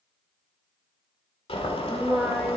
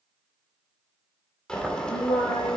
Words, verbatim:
Mas